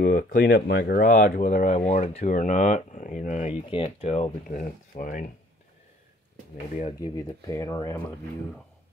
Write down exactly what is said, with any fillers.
to clean up my garage whether I wanted to or not. You know, you can't tell, but that's fine. Maybe I'll give you the panorama view.